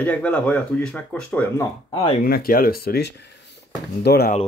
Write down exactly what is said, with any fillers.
Tegyek vele vajat úgyis megkóstoljam? Na, álljunk neki először is. Doráló